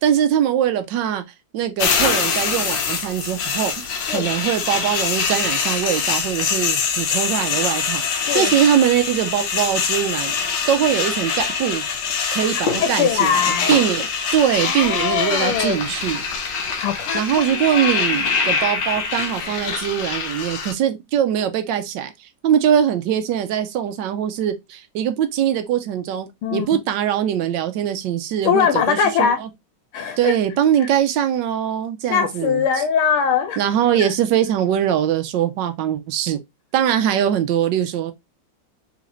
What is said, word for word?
但是他们为了怕那个客人在用完一餐之后，可能会包包容易沾染上味道，或者是你脱下来的外套，所以其实他们那一个包包的织物篮都会有一层盖布，可以把它盖起来，避免对避免那个味道进去。然后如果你的包包刚好放在织物篮里面，可是就没有被盖起来，他们就会很贴心的在送餐或是一个不经意的过程中，嗯、也不打扰你们聊天的形式，突然把它盖起来。对，帮你盖上哦，这样子吓死人了。然后也是非常温柔的说话方式，当然还有很多，例如说，